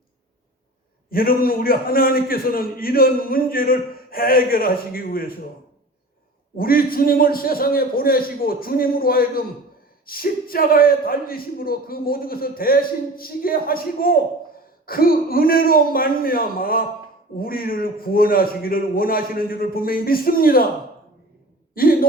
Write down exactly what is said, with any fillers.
여러분, 우리 하나님께서는 이런 문제를 해결하시기 위해서 우리 주님을 세상에 보내시고 주님으로 하여금 십자가에 달리심으로 그 모든 것을 대신 지게 하시고 그 은혜로 말미암아 우리를 구원하시기를 원하시는 줄을 분명히 믿습니다. 이